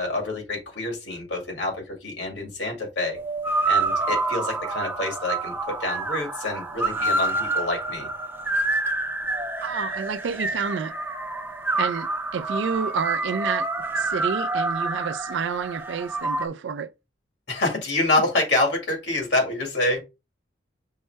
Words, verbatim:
a really great queer scene, both in Albuquerque and in Santa Fe. And it feels like the kind of place that I can put down roots and really be among people like me. Oh, I like that you found that. And if you are in that city and you have a smile on your face, then go for it. Do you not like Albuquerque? Is that what you're saying?